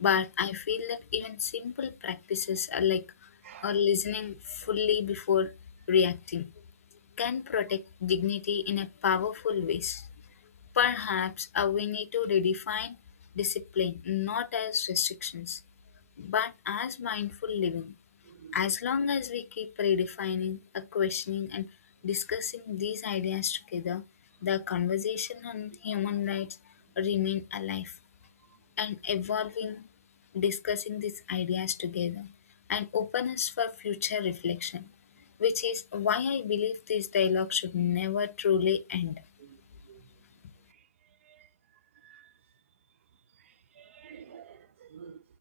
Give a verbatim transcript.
But I feel that even simple practices are like uh, listening fully before reacting can protect dignity in a powerful ways. Perhaps uh, we need to redefine discipline not as restrictions, but as mindful living. As long as we keep redefining, uh, questioning, and discussing these ideas together, the conversation on human rights remain alive and evolving, discussing these ideas together, and openness for future reflection, which is why I believe this dialogue should never truly end.